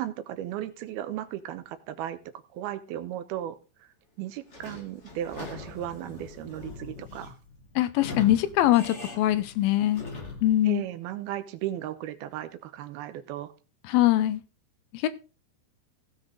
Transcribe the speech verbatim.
かんとかで乗り継ぎがうまくいかなかった場合とか怖いって思うと、にじかんでは私不安なんですよ、乗り継ぎとか。あ、確かににじかんはちょっと怖いですね。うん。ええ、万が一便が遅れた場合とか考えると。はい。け